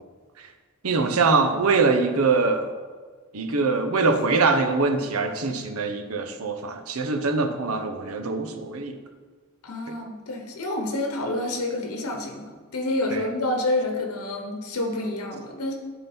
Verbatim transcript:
一种像为了一个一个为了回答这个问题而进行的一个说法，其实真的碰到了，我觉得都无所谓的。对啊，对，因为我们现在讨论的是一个理想型的，毕竟有时候遇对到真人可能就不一样了。但是